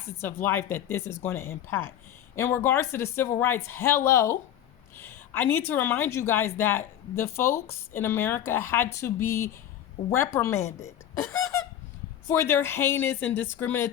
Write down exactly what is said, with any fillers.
facets of life that this is going to impact. In regards to the civil rights, hello, I need to remind you guys that the folks in America had to be reprimanded for their heinous and discriminatory